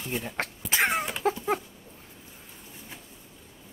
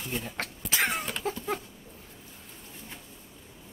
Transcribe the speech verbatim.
Gila.